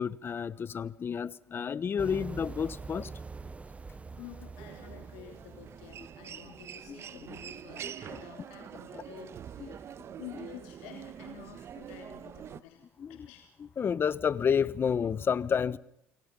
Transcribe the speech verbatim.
uh, to something else. Uh, do you read the books first? Mm, I haven't read the book yet. I do see visuals and the fantasy feels thrilling. I want to try to put the film. Hmm, that's the brave move. Sometimes